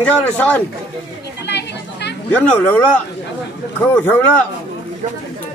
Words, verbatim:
cho là son, dân nổi lâu đó, khâu thiếu đó.